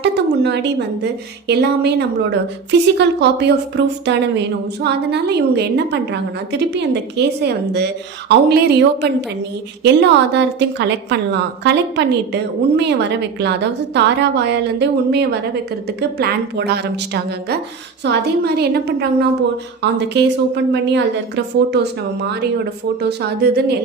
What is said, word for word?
சட்டத்து முன்னாடி வந்து எல்லாமே நம்மளோட ஃபிசிக்கல் காப்பி ஆஃப் ப்ரூஃப் தானே வேணும். ஸோ அதனால் இவங்க என்ன பண்ணுறாங்கன்னா திருப்பி அந்த கேஸை வந்து அவங்களே ரீஓப்பன் பண்ணி எல்லா ஆதாரத்தையும் கலெக்ட் பண்ணலாம், கலெக்ட் பண்ணிவிட்டு உண்மையை வர வைக்கலாம். அதாவது தாரா வாயாலேருந்தே உண்மையை வர வைக்கிறதுக்கு பிளான் போட ஆரம்பிச்சிட்டாங்கங்க. ஸோ அதே மாதிரி என்ன பண்ணுறாங்கன்னா போ அந்த கேஸ் ஓப்பன் பண்ணி அதில் இருக்கிற ஃபோட்டோஸ், நம்ம மாரியோட ஃபோட்டோஸ் அது இதுன்னு